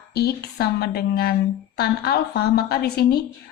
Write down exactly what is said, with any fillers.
X sama dengan tan alfa, maka di sini